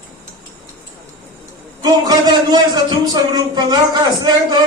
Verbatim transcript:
Kung kada nuay sa tum sa grup pangakas na ito,